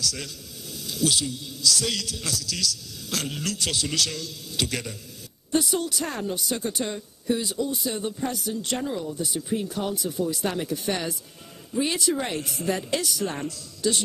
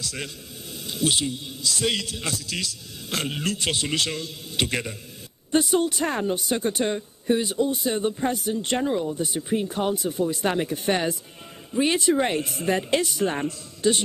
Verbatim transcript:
We should say it as it is and look for solutions together. The Sultan of Sokoto, who is also the President General of the Supreme Council for Islamic Affairs, reiterates that Islam does